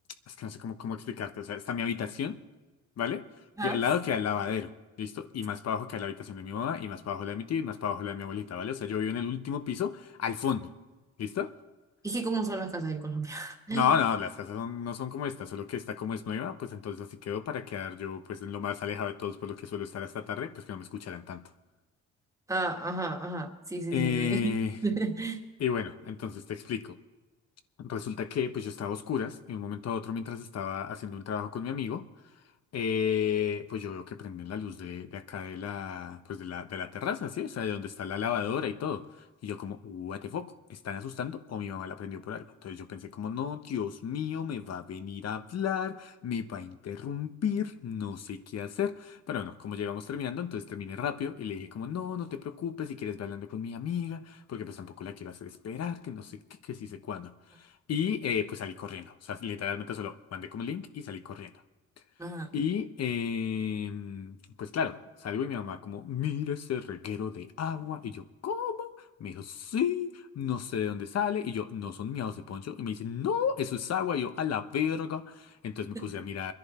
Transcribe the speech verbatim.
Es que no sé cómo, cómo explicarte. O sea, está mi habitación, ¿vale? Y al Ah, lado queda el lavadero, ¿listo? Y más para abajo queda la habitación de mi mamá, y más para abajo la de mi tío, y más para abajo la de mi abuelita, ¿vale? O sea, yo vivo en el último piso, al fondo, ¿listo? y sí, como son las casas de Colombia. No, no, las casas son- no son como esta, solo que esta como es nueva, pues entonces así quedó para quedar yo pues en lo más alejado de todos por lo que suelo estar hasta tarde, pues que no me escucharan tanto. Ah, ajá, ajá. Sí, sí, sí, sí, Eh, sí. y bueno, entonces te explico. Resulta que pues yo estaba a oscuras, en un momento a otro mientras estaba haciendo un trabajo con mi amigo, eh, pues yo veo que prenden la luz de, de acá de la, pues de la, de la terraza, ¿sí? O sea, de donde está la lavadora y todo. Y yo como, what the fuck, ¿están asustando o mi mamá la prendió por algo? Entonces yo pensé como, no, Dios mío, me va a venir a hablar, me va a interrumpir, no sé qué hacer. Pero bueno, como llegamos terminando, entonces terminé rápido y le dije como, no, no te preocupes, si quieres ver hablando con mi amiga, porque pues tampoco la quiero hacer esperar, que no sé qué, que sí sé cuándo. Y eh, pues salí corriendo, o sea, literalmente solo mandé como el link y salí corriendo. Ajá. Y em, pues claro, salgo y mi mamá como, mira ese reguero de agua. Y yo, ¿cómo? Me dijo, sí, no sé de dónde sale. Y yo, no son miados de poncho. Y me dice, no, eso es agua. Y yo, a la verga. Entonces me puse a mirar